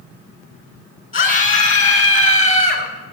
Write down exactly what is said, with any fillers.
(no speech)